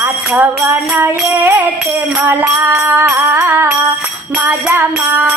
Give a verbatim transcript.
आठवण येते मला माझ्या मा